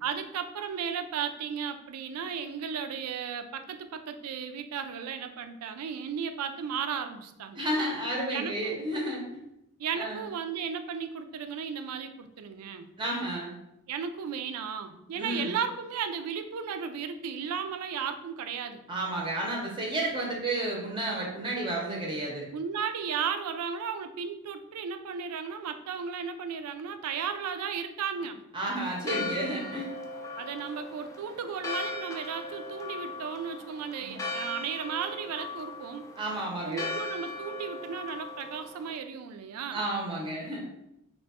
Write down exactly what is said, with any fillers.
அதுக்கப்புறம் மேல பார்த்தீங்க அப்படின்னா, எங்களுடைய பக்கத்து பக்கத்து வீட்டார்கள்லாம் என்ன பண்ணிட்டாங்க, என்னைய பார்த்து மாற ஆரம்பிச்சுட்டாங்க. அருமைங்களே! எனக்கும் ஆ. எனக்கும் வந்து என்ன பண்ணி குடுத்துருங்கன்னா, இந்த மாதிரி குடுத்துருங்க. ஆஹா. எனக்கும் வேணாம். ஏன்னா ம். எல்லாருக்குமே அந்த விழிப்புணர்வு இருக்கு. இல்லாமலாம் யாருக்கும் கிடையாது. ஆமாங்க. ஆனா அந்த செய்யறக்கு வந்துட்டு முன்ன முன்னாடி வர்றது கிடையாது. முன்னாடி யார் வர்றாங்களோ, அவங்கள பின்தொற்று என்ன பண்ணிடுறாங்கன்னா, மத்தவங்கலாம் என்ன பண்ணிடுறாங்கன்னா, தயார்ல தான் இருக்காங்க. ஆஹா, சரிங்க. அத நமக்கு ஒரு தூண்டுகோல் மாதிரி நம்ம ஏதாச்சும் தூண்டி விட்டோம்னு வச்சுக்கோங்க, அந்த அ அணையிற மாதிரி விளக்கு இருக்கும். ஆமா, ஆமாங்க. இன்னும் நம்ம தூண்டி விட்டோம்னா நல்லா பிரகாசமா எரியும் இல்லையா? ஆமாங்க.